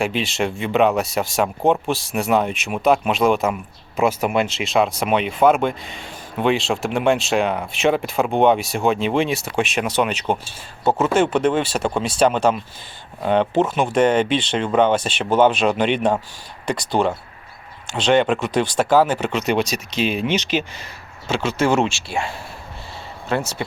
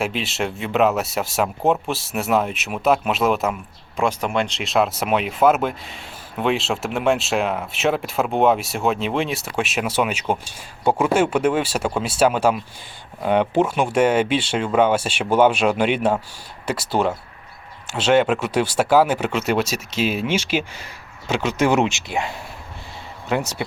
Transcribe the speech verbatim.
більше вібралася в сам корпус. Не знаю, чому так. Можливо, там просто менший шар самої фарби вийшов. Тим не менше, вчора підфарбував і сьогодні виніс, також ще на сонечку покрутив, подивився, тако місцями там пурхнув, де більше вібралася, ще була вже однорідна текстура. Вже я прикрутив стакани, прикрутив оці такі ніжки, прикрутив ручки. В принципі,